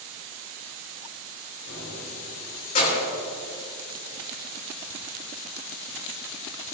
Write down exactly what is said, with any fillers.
(no speech)